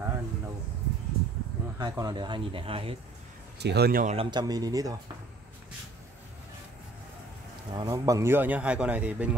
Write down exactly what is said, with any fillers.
đâu hai con là đều hai nghìn lẻ hai hết, chỉ hơn nhau là năm trăm mi li lít thôi. Đó, nó bằng nhựa nhá, hai con này thì bên